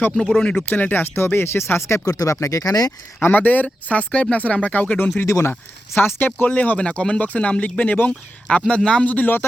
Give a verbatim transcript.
স্বপ্নপূরণ YouTube চ্যানেলটি আসতে হবে, এসে সাবস্ক্রাইব করতে হবে আপনাকে। এখানে আমাদের সাবস্ক্রাইব না স্যার আমরা কাউকে ডোন ফ্রি দিব না, সাবস্ক্রাইব করলে হবে না, কমেন্ট বক্সে নাম লিখবেন এবং আপনার নাম যদি লতা